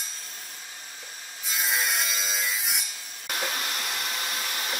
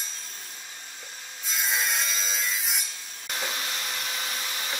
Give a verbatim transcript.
(no speech)